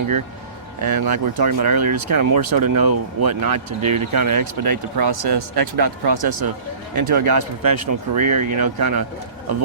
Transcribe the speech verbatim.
And like we were talking about earlier, just kind of more so to know what not to do to kind of expedite the process, expedite the process of into a guy's professional career, you know, kind of